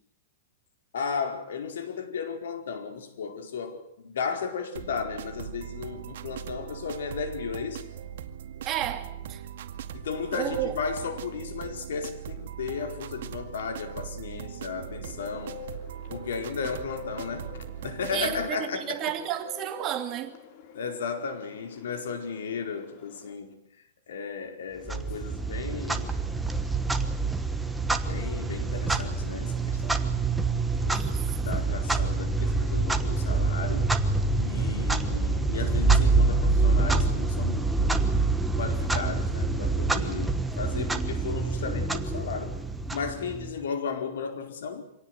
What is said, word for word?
Ah, eu não sei quanto é que ganha no plantão, vamos supor, a pessoa gasta para estudar, né? Mas às vezes no, no plantão a pessoa ganha dez mil, não é isso? É. Então muita uhum. gente vai só por isso, mas esquece que tem que ter a força de vontade, a paciência, a atenção, porque ainda é um plantão, né? Isso, porque a gente ainda tá lidando com o ser humano, né? Exatamente, não é só dinheiro, tipo assim, é, é, são coisas bem, bem, bem interessantes, né? Dá pra saúde do salário e, e às vezes se torna profissionais que são qualificados, né? Pra fazer porque foram justamente do salário. Mas quem desenvolve o amor pela profissão